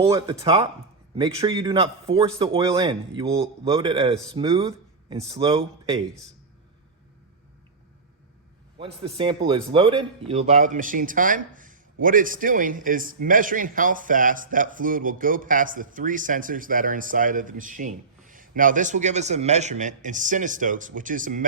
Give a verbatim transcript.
hole at the top. Make sure you do not force the oil in. You will load it at a smooth and slow pace. Once the sample is loaded, you allow the machine time. What it's doing is measuring how fast that fluid will go past the three sensors that are inside of the machine. Now this will give us a measurement in centistokes, which is a